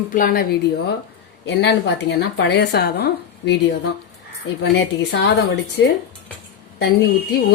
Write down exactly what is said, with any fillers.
சிம்பிளான வீடியோ என்னன்னு பார்த்தீங்கன்னா பழைய சாதம் வீடியோ தான். இப்போ நேற்றுக்கு சாதம் வடித்து தண்ணி ஊற்றி